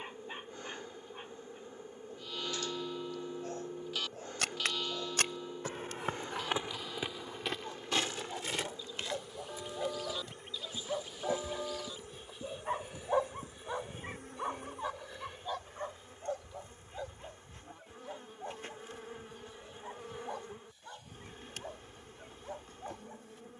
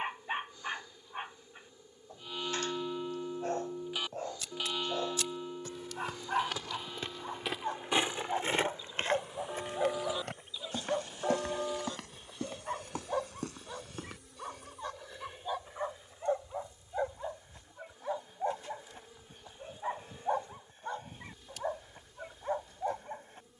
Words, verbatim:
(no speech)